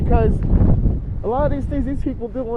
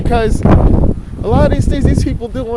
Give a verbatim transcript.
Because a lot of these things these people do